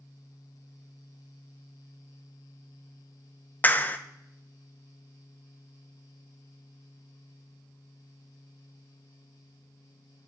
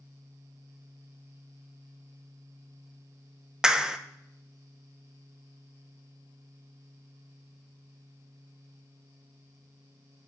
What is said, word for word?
(no speech)